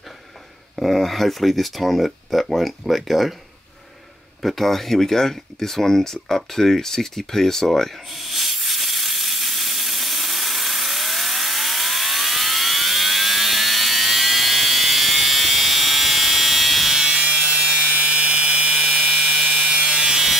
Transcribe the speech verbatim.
Uh, hopefully this time it, that won't let go. But uh, here we go. This one's up to sixty P S I.